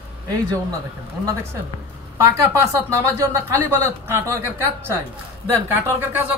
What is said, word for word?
এই যে ওন্না দেখেন, ওন্না দেখছেন পাকা পাঁচ হাত নামাজি ওন্না, খালি বলে কাটওয়ার্কের কাজ চাই, দেন কাটওয়ার্কের কাজ